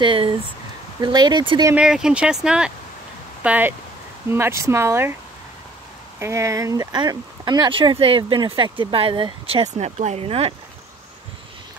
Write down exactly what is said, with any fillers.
is related to the American chestnut, but much smaller. And I'm, I'm not sure if they have been affected by the chestnut blight or not.